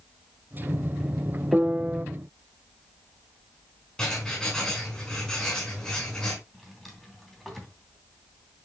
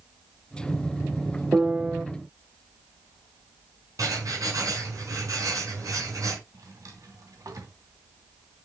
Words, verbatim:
(no speech)